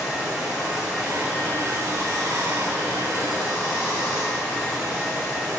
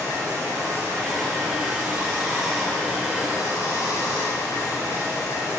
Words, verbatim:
(no speech)